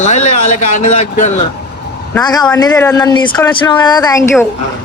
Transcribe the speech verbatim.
నాకు అవన్నీ తెలియదు, నన్ను తీసుకొని వచ్చినావు కదా, థ్యాంక్ యూ.